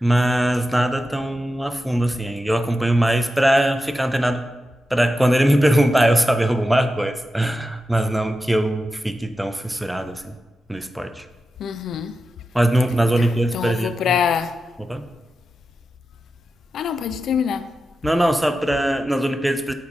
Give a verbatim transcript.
mas nada tão a fundo assim. Eu acompanho mais pra ficar antenado pra quando ele me perguntar eu saber alguma coisa, mas não que eu fique tão fissurado assim no esporte. Mas no- nas Olimpíadas, Então por eu vou exemplo. pra. Opa. Ah, não, pode terminar. Não, não, só pra. Nas Olimpíadas,